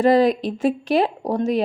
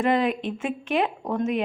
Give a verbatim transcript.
ಇದರ ಇದಕ್ಕೆ ಒಂದು